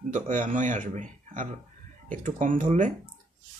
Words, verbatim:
নয় আসবে, আর একটু কম ধরলে